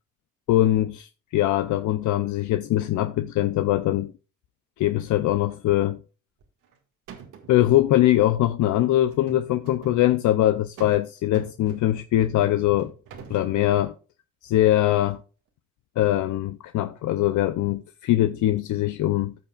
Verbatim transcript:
Und ja, darunter haben sie sich jetzt ein bisschen abgetrennt, aber dann gäbe es halt auch noch für Europa League auch noch eine andere Runde von Konkurrenz, aber das war jetzt die letzten fünf Spieltage so oder mehr sehr ähm, knapp. Also wir hatten viele Teams, die sich um